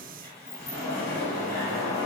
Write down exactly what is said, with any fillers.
(no speech)